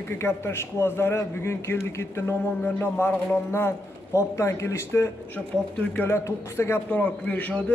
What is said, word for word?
Katta ishqibozlari bugun keldi ketdi Namangandan, Marg'ilondan, Popdan kelishdi. O'sha Popda ukalar to'qqizta kaptar olib berishdi.